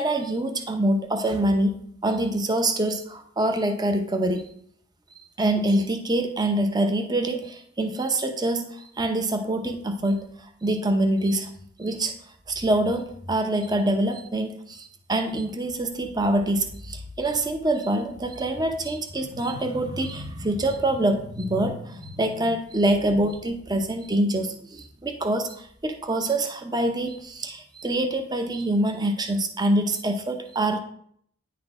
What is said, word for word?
a huge amount of a money on the disasters or like a recovery and healthy care and like a rebuilding infrastructures and the supporting effort the communities which slow down or like a development and increases the poverties. In a simple word, the climate change is not about the future problem but like a, like about the present dangers because it causes by the created by the human actions and its effort are